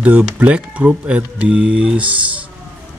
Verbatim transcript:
The black probe at this